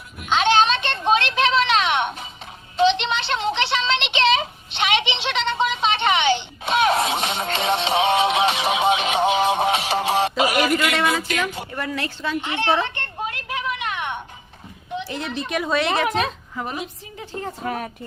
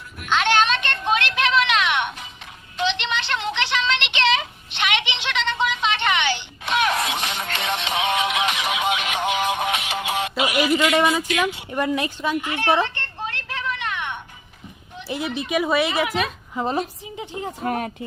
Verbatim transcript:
আরে আমাকে গরিব ভেবো না, প্রতি মাসে মুকেশ আম্বানিকে সাড়ে তিনশো টাকা করে পাঠায়। তো এই ভিডিওটাই বানাচ্ছিলাম, এবার নেক্সট গান চুজ করো। গরিব ভেবো না। এই যে বিকেল হয়ে গেছে, হ্যাঁ বলো। লিপসিংটা ঠিক আছে? হ্যাঁ ঠিক।